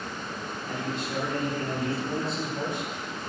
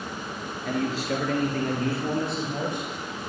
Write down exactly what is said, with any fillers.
Have you discovered anything unusual in this, of course?